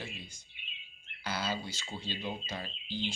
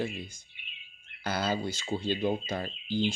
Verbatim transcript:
feliz. A água escorria do altar e